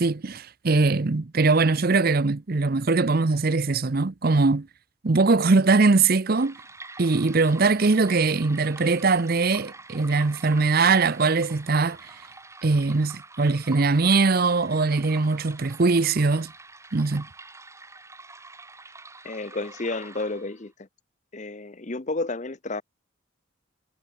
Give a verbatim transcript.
Sí, eh, pero bueno, yo creo que lo, me- lo mejor que podemos hacer es eso, ¿no? Como un poco cortar en seco y, y preguntar qué es lo que interpretan de eh, la enfermedad a la cual les está, eh, no sé, o les genera miedo o le tienen muchos prejuicios, no sé. Eh, coincido en todo lo que dijiste. Eh, y un poco también es